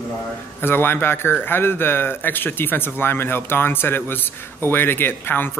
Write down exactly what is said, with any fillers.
As a linebacker, how did the extra defensive lineman help? Don said it was a way to get pound for